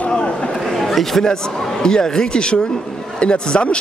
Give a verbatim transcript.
Ich finde das hier richtig schön in der Zusammenstellung.